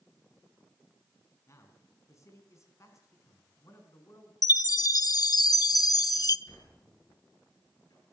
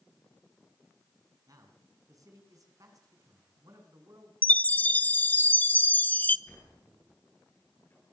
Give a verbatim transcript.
Now, the city is fast becoming one of the world's